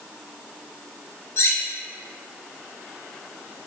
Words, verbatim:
(no speech)